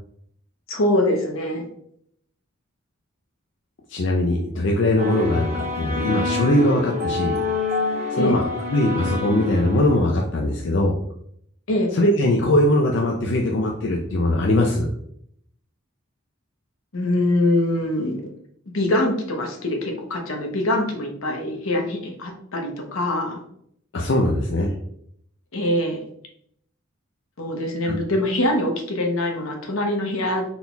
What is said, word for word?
そうですね。ちなみにどれくらいのものがあるかっていうので、今書類は分かったし、その、まええ。あ、古いパソコンみたいなものも分かったんですけど、ええ。それ以外にこういうものが溜まって増えて困ってるっていうものあります？うーん、美顔器とか好きで結構買っちゃうんで、美顔器もいっぱい部屋にあったりとか、あ、そうなんですね。ええ、そうですね。ぶでも部屋に置ききれないものは隣の部屋